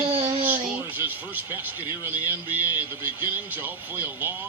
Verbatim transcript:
Scores his first basket here in the N B A. The beginning to hopefully a long